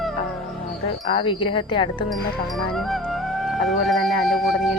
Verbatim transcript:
അത് ആ വിഗ്രഹത്തെ അടുത്ത് നിന്ന് കാണാനും അതുപോലെ തന്നെ അതിൻ്റെ കൂടെ ഇങ്ങനെ